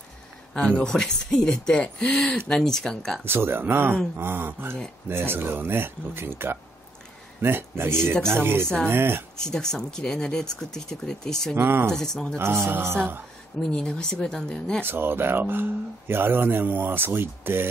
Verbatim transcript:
あの、うん、フォレスタ入れて何日間か。そうだよな。うん。うん、で、ね、それをね、こう喧嘩。うん、ね、投げ入れてね。シータクさんも綺麗な霊作ってきてくれて、一緒に、うん、私たちのお花と一緒にさ、海に流してくれたんだよね。そうだよ。うん、いや、あれはね、もう、そう言って、